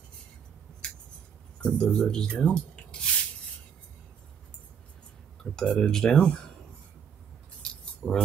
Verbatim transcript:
Cut those edges down. Cut that edge down.